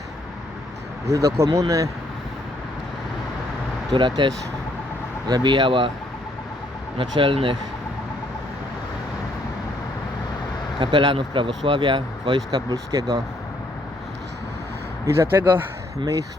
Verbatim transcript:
że do komuny, która też zabijała naczelnych kapelanów prawosławia, wojska polskiego. I dlatego my ich